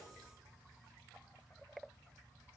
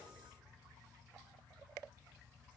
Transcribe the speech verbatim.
(no speech)